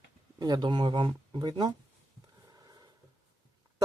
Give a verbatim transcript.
Я думаю, вам видно.